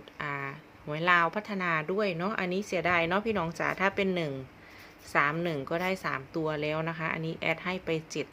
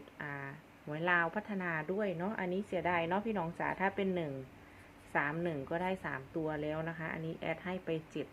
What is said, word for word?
อ่าหวยลาวพัฒนาด้วยเนาะอันนี้เสียดายเนาะพี่น้องจ๋าถ้าเป็นหนึ่งสามหนึ่งก็ได้สามตัวแล้วนะคะอันนี้แอดให้ไปเจ็ด